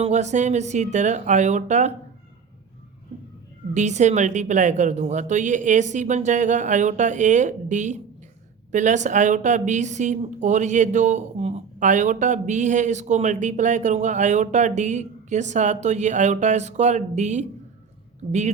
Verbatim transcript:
दूंगा सेम इसी तरह आयोटा डी से मल्टीप्लाई कर दूंगा तो ये ए सी बन जाएगा iota A D plus iota B C, और ये जो आयोटा बी है इसको मल्टीप्लाई करूंगा आयोटा डी के साथ तो ये आयोटा स्क्वायर डी बी